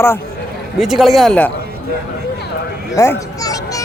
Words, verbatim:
ബീച്ചിൽ കളിക്കാനല്ല ഏ